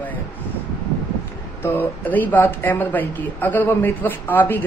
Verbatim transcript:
तो रही बात अहमद भाई की, अगर वो मेरी तरफ आ भी